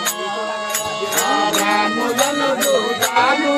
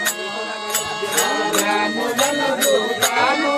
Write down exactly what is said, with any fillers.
రాములను